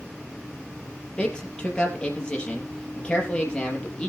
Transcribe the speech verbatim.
Biggs took up a position and carefully examined each